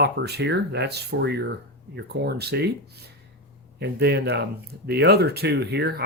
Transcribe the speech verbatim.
hoppers here. That's for your, your corn seed. And then um, the other two here,